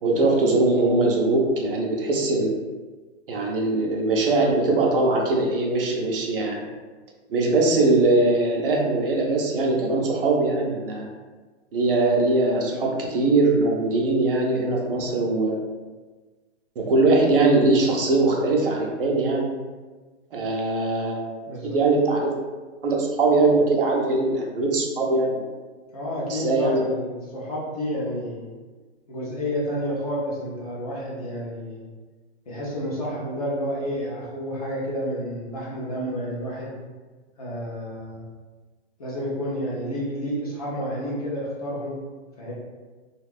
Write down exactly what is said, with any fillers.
وتروح تزورهم وهُم يزوروك، يعني بتحس ال يعني ال المشاعر بتبقى طالعة كده إيه، مش مش يعني مش بس ال الأهل والعيلة بس يعني كمان صحاب يعني، أنا ليّا ليّا صحاب كتير موجودين يعني هنا في مصر و وكل واحد يعني ليه شخصية مختلفة عن التاني يعني. آآ أكيد بالضبط. يعني أنت عارف عندك صحاب يعني وأكيد عارف إيه ال أهمية الصحاب يعني، آه أكيد إزاي يعني فعلًا الصحاب دي يعني جزئية تانية خالص، أنت الواحد يعني بيحس إنه صاحبه ده اللي هو إيه، أخوه حاجة كده من لحمه ودمه، يعني الواحد آآ لازم يكون يعني ليه ليه أصحاب معيّنين كده يختارهم، فاهم؟